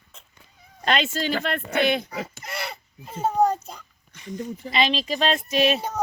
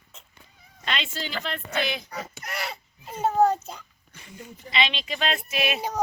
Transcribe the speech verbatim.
ഐസുവിന് first, അമിക്ക് first.